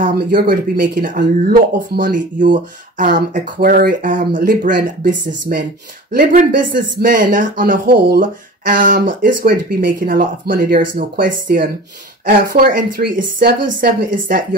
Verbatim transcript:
Um, you're going to be making a lot of money, you um, Aquarius, um, Libran businessmen. Libran businessmen on a whole um, is going to be making a lot of money. There is no question. Uh, four and three is seven. Seven is that you're